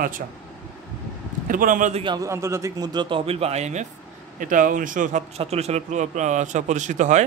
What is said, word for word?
আচ্ছা, এরপর আমরা দেখি আন্তর্জাতিক মুদ্রা তহবিল বা আইএমএফ। এটা উনিশশো সাতচল্লিশ সালে প্রতিষ্ঠিত হয়।